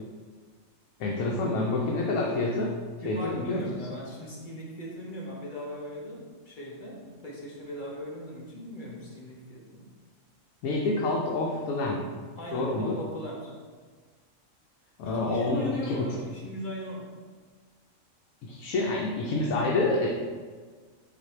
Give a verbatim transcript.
Enteresan. Ben bakayım ne kadar fiyatı? Bir Fiyatını bak biliyor bilmiyorum musun ya. sen? Ben şimdi Steam'deki fiyatını bilmiyorum. Ben bedavaya oynadım şeyde. PlayStation'da bedavaya oynadığım için bilmiyorum Steam'deki fiyatını. Neydi? Cult of the Lamb. Aynen. Doğru Cult mudur? of the Lambs. Aa, İki kişinin onun iki oynanıyor bu arada. buçuk. İşin güzel yanı o. İki kişi, yani ikimiz ayrı. e,